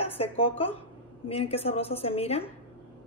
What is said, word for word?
de coco. Miren qué sabrosas se miran.